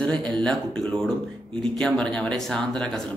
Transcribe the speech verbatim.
എല്ലാ കുട്ടികളോടും ഇരിക്കാൻ പറഞ്ഞ് അവരെ സാന്ദ്ര കസർത്ത്